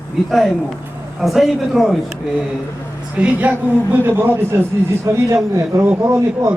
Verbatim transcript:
Вітаємо. Арсеній Петрович, скажіть, як ви будете боротися зі свавіллям правоохоронних органів?